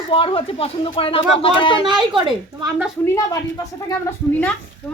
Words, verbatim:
বর হচ্ছে পছন্দ করে না, বর তো নাই করে, আমরা শুনি না, বাড়ির পাশে থেকে আমরা শুনি না।